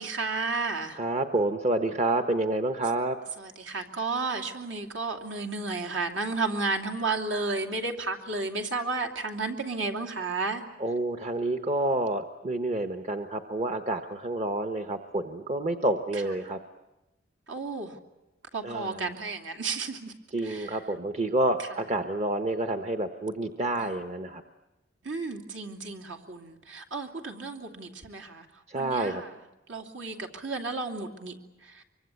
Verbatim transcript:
ค่ะครับผมสวัสดีครับเป็นยังไงบ้างครับสวัสดีค่ะก็ช่วงนี้ก็เหนื่อยๆค่ะนั่งทำงานทั้งวันเลยไม่ได้พักเลยไม่ทราบว่าทางนั้นเป็นยังไงบ้างคะโอ้ทางนี้ก็เหนื่อยๆเหมือนกันครับเพราะว่าอากาศค่อนข้างร้อนเลยครับฝนก็ไม่ตกเลยคค่ะรับโอ้พอๆกันอาถ้าอย่างงั้น จริงครับผมบางทีก็อากาศค่ะร้อนๆเนี่ยก็ทำให้แบบหงุดหงิดได้อย่างงั้นน่ะครับอืมจริงๆค่ะคุณเออพูดถึงเรื่องหงุดหงิดใช่ไหมคะวันใช่เนี้ยครับเราคุยกับเพื่อนแล้วเราหงุดหงิด